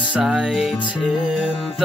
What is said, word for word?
sight in the